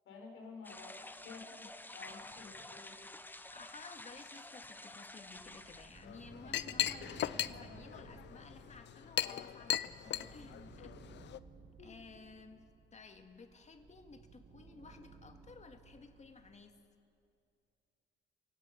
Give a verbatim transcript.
Paano kamu mengatasi هاحاول بلاش ندخل في التفاصيل دي كده كده يعني المهم ان هو يبينوا الاسماء اللي احنا عارفينها وخلاص. آم، طيب بتحبي انك تكوني لوحدك اكتر ولا بتحبي تكوني مع ناس؟